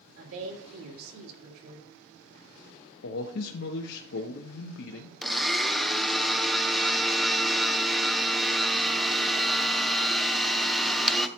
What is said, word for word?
Obey in your seat, Richard. All his mother scolded and beating.